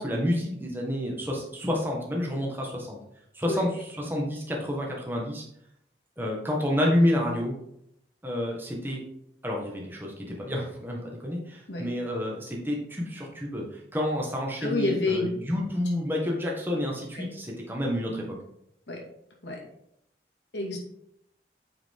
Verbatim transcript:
que la musique des années soix soixante, même je remonterai à soixante, soixante, Oui. soixante-dix, quatre-vingts, quatre-vingt-dix, heu, quand on allumait la radio, heu, c'était alors il y avait des choses qui étaient pas bien, faut quand même pas déconner, Ouais. mais heu, c'était tube sur tube. Quand ça Ah oui, il y enchaînait, heu, avait U deux, Michael Jackson et ainsi de Ouais. suite, c'était quand même une autre époque. Ouais, ouais. Ex